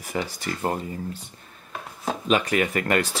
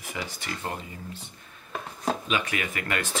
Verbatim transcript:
the first two volumes. Luckily, I think those